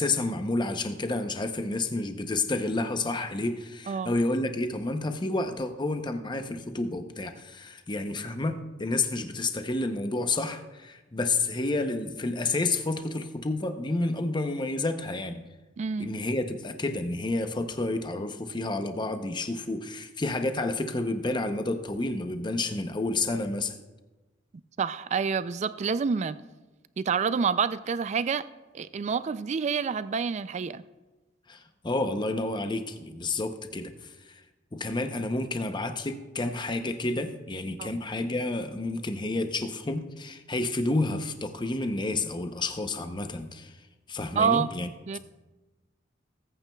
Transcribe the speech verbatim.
أساسًا معمولة عشان كده، أنا مش عارف الناس مش بتستغلّها صح ليه، أو آه. يقول لك إيه، طب ما أنت في وقت أهو أنت معايا في الخطوبة وبتاع، يعني فاهمة؟ الناس مش بتستغل الموضوع صح، بس هي لل في الأساس فترة الخطوبة دي من أكبر مميزاتها يعني، إن إمم. هي تبقى كده، إن هي فترة يتعرّفوا فيها على بعض، يشوفوا في حاجات على فكرة بتبان على المدى الطويل، ما بتبانش من أول سنة مثلًا. صح، أيوه بالضبط، لازم يتعرّضوا مع بعض لكذا حاجة، أ المواقف دي هي اللي هتبيّن الحقيقة. آه، الله ينور عليكِ، بالضبط كده. وكمان أنا ممكن أبعت لِك كام حاجة كده، يعني آه. كام حاجة ممكن هي تشوفهم هيفيدوها في تقييم الناس أو الأشخاص عامةً، فاهماني؟ آه، يعني